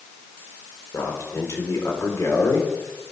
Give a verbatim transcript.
Drop into the upper gallery.